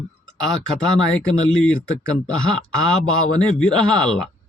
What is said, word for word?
ಆ ಕಥಾನಾಯಕನಲ್ಲಿ ಇರ್ತಕ್ಕಂತಹ ಆ ಭಾವನೆ ವಿರಹ ಅಲ್ಲ.